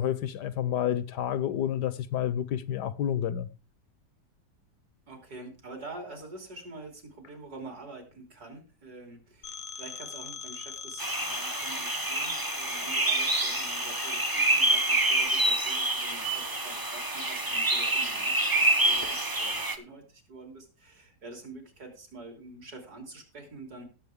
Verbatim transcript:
häufig einfach mal die Tage, ohne dass ich mal wirklich mir Erholung gönne. Okay, aber da also das ist ja schon mal jetzt 'n Problem, woran man arbeiten kann. Ähm, vielleicht kannst du auch mit deinem Chef das mal kommunizieren, ähm, wie du arbeitest, wenn du natürlich prüfen, was die Steuersituation ist, wenn du überhaupt keine Kosten hast und so immer nicht äh, dünnhäutig geworden bist. Wäre das 'ne Möglichkeit, das mal im Chef anzusprechen und dann